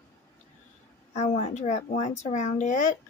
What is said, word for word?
I want to wrap once around it.